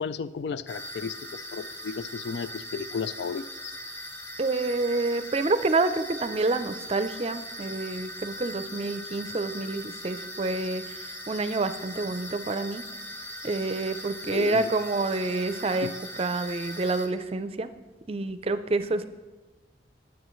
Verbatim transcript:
¿Cuáles son como las características para que digas que es una de tus películas favoritas? Eh, primero que nada, creo que también la nostalgia. Eh, creo que el dos mil quince o dos mil dieciséis fue un año bastante bonito para mí, eh, porque era como de esa época de, de la adolescencia, y creo que eso es